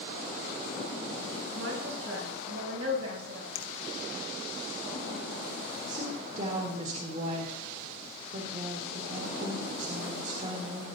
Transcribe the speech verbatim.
Sit down, Mister Wyatt. Sit down.